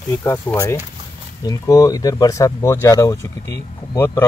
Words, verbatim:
विकास हुआ है। इनको इधर बरसात बहुत ज़्यादा हो चुकी थी, बहुत